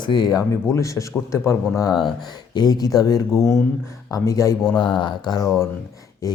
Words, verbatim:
আমি বলে শেষ করতে পারবো না। এই কিতাবের গুণ আমি গাইব না, কারণ